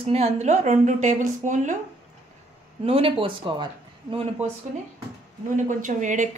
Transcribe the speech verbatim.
అందులో రెండు టేబుల్ స్పూన్లు నూనె పోసుకోవాలి. నూనె పోసుకుని నూనె కొంచెం వేడెక్కి